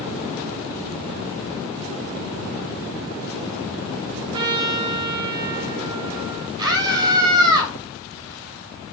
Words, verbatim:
(no speech)